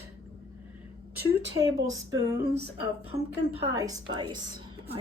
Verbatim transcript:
two tablespoons of pumpkin pie spice.